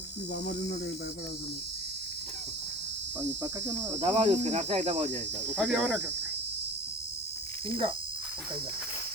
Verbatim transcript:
దబా చూసుకుని అటు సైడ్ దబా చేయాలి ఇంకా